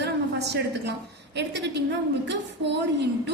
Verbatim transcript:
நம்ம ஃபர்ஸ்ட் எடுத்துக்கலாம். எடுத்துக்கிட்டீங்கன்னா உங்களுக்கு ஃபோர் இன்டூ